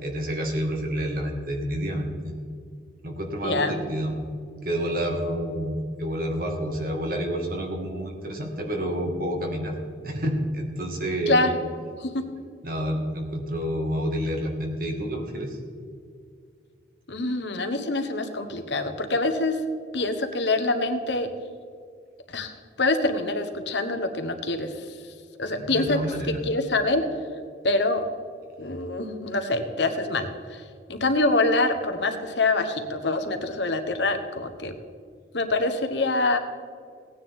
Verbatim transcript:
En ese caso yo prefiero leer la mente definitivamente. Lo encuentro más Ya. divertido que de volar, que volar bajo. O sea, volar igual suena como muy interesante, pero como caminar. Entonces, Claro. no, lo encuentro más útil leer la mente. ¿Y tú qué prefieres? Mm, a mí se me hace más complicado, porque a veces pienso que leer la mente puedes terminar escuchando lo que no quieres. O sea, De piensas todas que maneras. quieres saber, pero mm, no sé, te haces mal. En cambio, volar, por más que sea bajito, dos metros sobre la tierra, como que me parecería